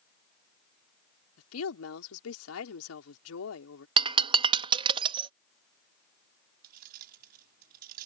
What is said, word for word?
The field mouse was beside himself with joy over